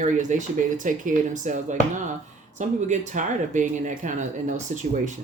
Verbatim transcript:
areas they should be able to take care of themselves. Like, nah, some people get tired of being in that kind of, in those situations.